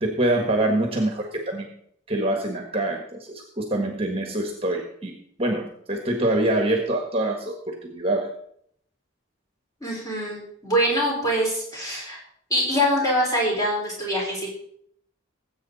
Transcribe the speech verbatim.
te puedan pagar mucho mejor que también que lo hacen acá. Entonces, justamente en eso estoy. Y bueno, estoy todavía abierto a todas las oportunidades. Uh-huh. Bueno, pues, ¿y, ¿y a dónde vas a ir? ¿A dónde es tu viaje? Sí.